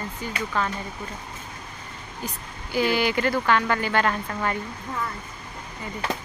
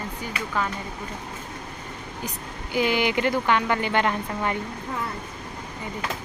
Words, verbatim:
Fancy दुकान है रे पूरा। इस एक रे दुकान वाले बार संगवारी। हाँ।